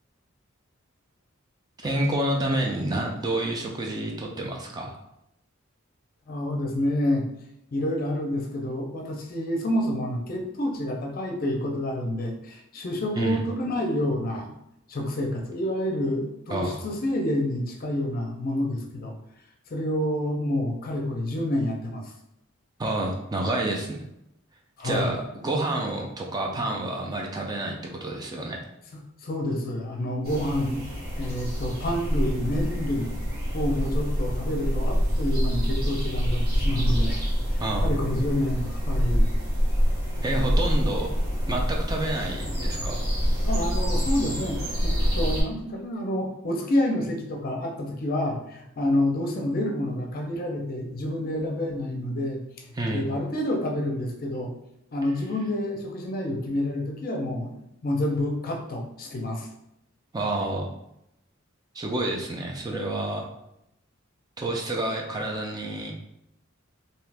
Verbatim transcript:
健康のためにな、どういう食事とってますか？そうですね。いろいろあるんですけど、私、そもそもあの血糖値が高いということがあるんで、主食を取うん。らないような食生活、いわゆる糖質あ制限に近いようなものですけど、それをもうかれこれじゅうねんやってます。あ、長いですね。じはい。ゃあ、ご飯をとかパンはあまり食べないってことですよね。そそうです。あの、ご飯、えっと、パン類、麺類をもうちょっと食べると、あっという間に血糖値が上がってしまうので、かれこれあ、じゅうねん、はい。え、ほとんど全く食べないんですか？ああの、そうですね。えっと、なんていうかな、あの、お付き合いの席とかあったときは、あの、どうしても出るものが限られて自分で選べないので、えっと、あるうん。程度は食べるんですけど、あの、自分で食事内容を決められるときはもう、もう全部カットしています。ああ、すごいですね。それは糖質が体に